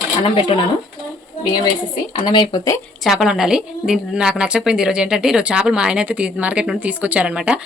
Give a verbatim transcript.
అన్నం పెట్టున్నాను. బియ్యం వేసేసి అన్నం అయిపోతే చేపలు వండాలి. దీంట్లో నాకు నచ్చకపోయింది ఈరోజు ఏంటంటే ఈరోజు చేపలు మా ఆయన అయితే మార్కెట్ నుండి తీసుకొచ్చారనమాట.